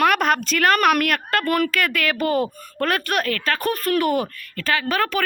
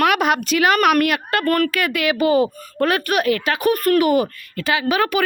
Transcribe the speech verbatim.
মা ভাবছিলাম আমি একটা বোনকে দেব বলে, তো এটা খুব সুন্দর, এটা একবারও